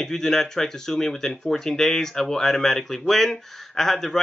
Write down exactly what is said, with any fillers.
If you do not try to sue me within fourteen days, I will automatically win. I have the right